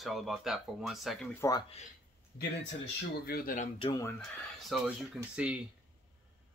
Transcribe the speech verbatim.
all about that for one second before I get into the shoe review that I'm doing. So as you can see,